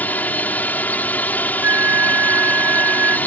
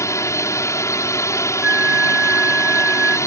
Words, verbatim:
(no speech)